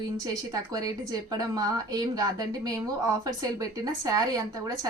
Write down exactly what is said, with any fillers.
ఇంచేసి తక్కువ రేటు చెప్పడం ఏం కాదండి. మేము ఆఫర్ సేల్ పెట్టిన శారీ అంతా కూడా